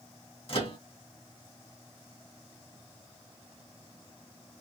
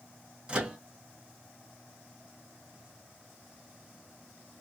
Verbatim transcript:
(no speech)